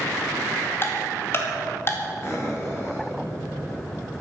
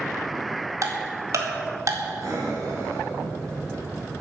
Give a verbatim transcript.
(no speech)